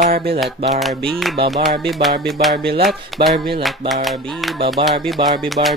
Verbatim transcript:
Barbie-let, Barbie, ba Barbie, Barbie, Barbie-let, Barbie-let, Barbie, ba Barbie, Barbie, Barbie.